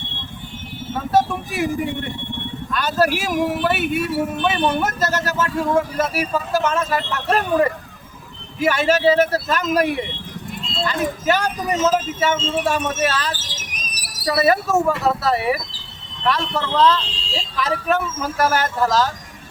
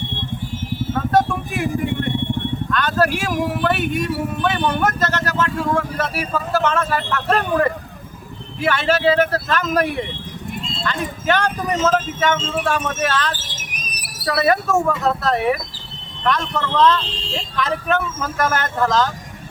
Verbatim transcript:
नंतर तुमची हिंदी इंग्लिश. आजही मुंबई ही मुंबई म्हणूनच जगाच्या पाठीवर ओळखली जाते, फक्त बाळासाहेब ठाकरेंमुळे. ही आयडिया गेल्याचं काम नाहीये. आणि त्या तुम्ही मराठीच्या विरोधामध्ये आज षडयंत्र उभा करतायत. काल परवा एक कार्यक्रम मंत्रालयात झाला,